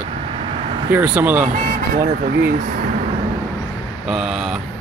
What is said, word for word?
Here are some of the wonderful geese. Uh,